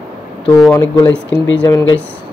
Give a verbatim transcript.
তো অনেকগুলো স্কিন পেয়ে যাবেন গাইস।